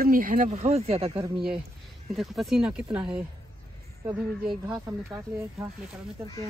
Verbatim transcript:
गर्मी है ना, बहुत ज़्यादा गर्मी है। देखो पसीना कितना है। तो अभी ये घास हमने काट लिया है, घास निकालने चलते हैं।